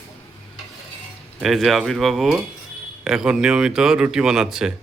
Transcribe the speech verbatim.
এই যে আবির বাবু এখন নিয়মিত রুটি বানাচ্ছে।